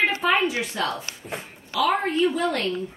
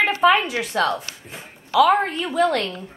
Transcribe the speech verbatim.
To find yourself. Are you willing